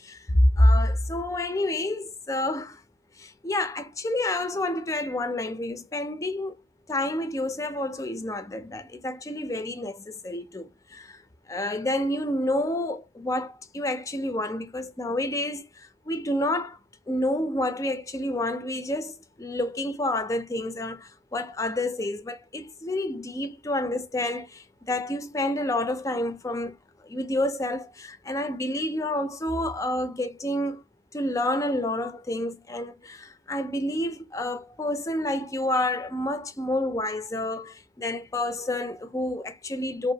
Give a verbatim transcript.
Uh, so, anyways, uh, yeah, actually, I also wanted to add one line for you. Spending time with yourself also is not that bad. It's actually very necessary too. Uh, then you know what you actually want, because nowadays we do not know what we actually want. We just looking for other things and what others says. But it's very deep to understand that you spend a lot of time from with yourself, and I believe you're also uh, getting to learn a lot of things. And I believe a person like you are much more wiser than person who actually don't